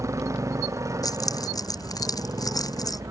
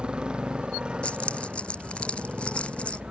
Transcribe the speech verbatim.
(no speech)